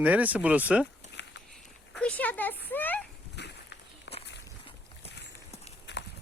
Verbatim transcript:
Neresi burası? Kuşadası.